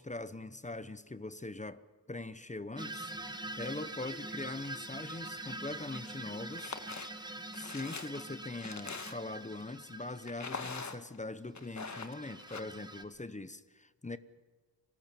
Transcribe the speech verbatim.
mostrar as mensagens que você já preencheu antes, ela pode criar mensagens completamente novas, sem que você tenha falado antes, baseadas na necessidade do cliente no momento. Por exemplo, você diz,